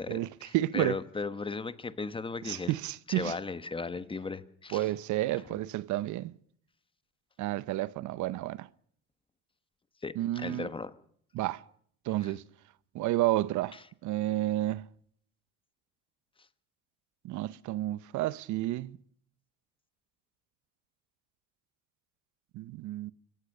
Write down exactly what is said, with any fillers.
El timbre. Pero, pero por eso me quedé pensando porque Sí, dije, se sí. vale, se vale el timbre. Puede ser, puede ser también. Ah, el teléfono, buena, buena. Sí, el Mm, teléfono. va, entonces, ahí va otra. Eh, no, esto está muy fácil. Mm,